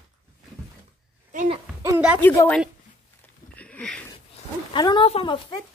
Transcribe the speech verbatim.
And and that you go in. I don't know if I'm a fit